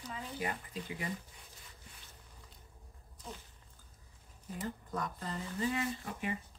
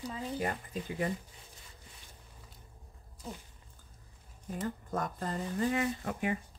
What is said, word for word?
Money? Yeah, I think you're good. Oh. Yeah, plop that in there. Oh, here.